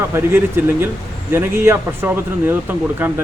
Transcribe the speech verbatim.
പരിഹരിച്ചില്ലെങ്കിൽ ജനകീയ പ്രക്ഷോഭത്തിന് നേതൃത്വം കൊടുക്കാൻ